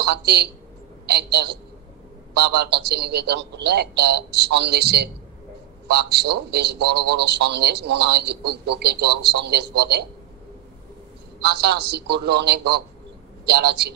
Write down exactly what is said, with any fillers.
হাতে একটা বাবার কাছে নিবেদন করলো একটা সন্দেশের বাক্স, বেশ বড় বড় সন্দেশ, মনে হয় যে লোকে জল সন্দেশ বলে। হাসাহাসি করলো অনেক যারা ছিল।